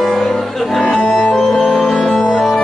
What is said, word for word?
(no speech)